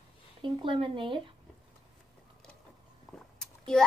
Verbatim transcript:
Pink lemonade.